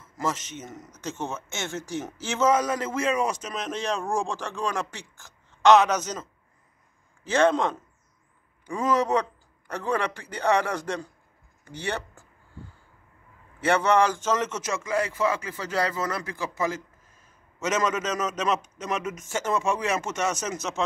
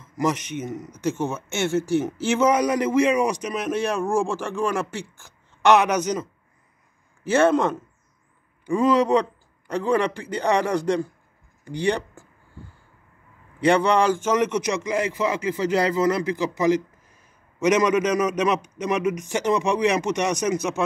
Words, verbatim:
machine take over everything. Even all of the warehouse, them, man, you have robot are going to pick orders, you know. Yeah, man. Robot are going to pick the orders, them. Yep. You have all some little truck like forklift for drive around and pick up pallet. Where them do them, them, them, them do set them up away and put a sensor up.